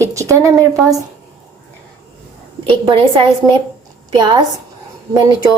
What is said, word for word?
ये चिकन है मेरे पास। एक बड़े साइज में प्याज मैंने चॉप